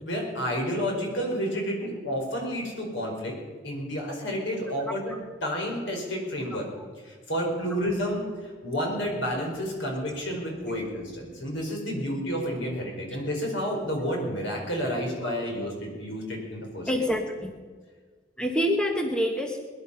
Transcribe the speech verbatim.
Where ideological rigidity often leads to conflict, India's heritage offers a time tested framework for pluralism, one that balances conviction with coexistence. And this is the beauty of Indian heritage. And this is how the word miracle arised, why I used it, used it in the first place. Exactly. I feel that the greatest